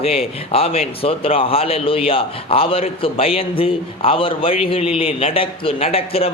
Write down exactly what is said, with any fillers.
ஆமென், சோத்திரம், ஹல்லேலூயா. அவருக்கு பயந்து அவர் வழிகளிலே நடக்கு நடக்கிற